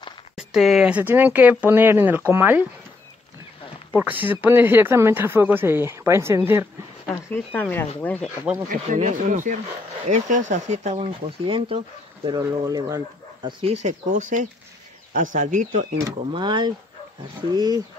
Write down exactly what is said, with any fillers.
Este, se tienen que poner en el comal, porque si se pone directamente al fuego se va a encender. Así está, mira, vamos a poner uno. Estas así estaban cociendo, pero lo levanto. Así se cose, asadito en comal, así.